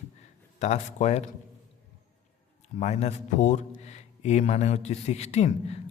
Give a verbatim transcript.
তার square minus four, এ মানে হচ্ছে সিক্সটিন